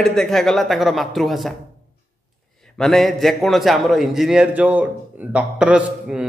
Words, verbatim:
देखागला तांकर मातृभाषा माने जेकोसी आमर इंजीनियर जो डॉक्टर